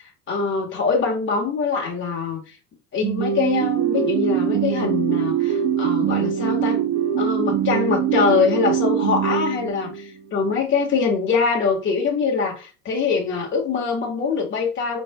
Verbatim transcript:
Ờ, thổi bong bóng với lại là in mấy cái, ơ, ví dụ như là mấy cái hình, ờ, ờ, gọi là, sao ta, ờ, mặt trăng, mặt trời hay là sao Hỏa, hay là rồi mấy cái phi hành gia đồ, kiểu, giống như là thể hiện, ờ, ước mơ mong muốn được bay cao.